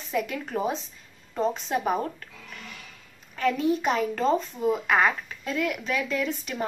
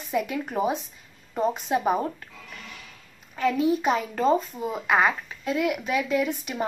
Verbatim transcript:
second clause talks about any kind of uh, act where there is demand